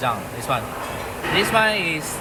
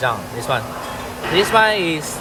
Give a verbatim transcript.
这样 this one this one is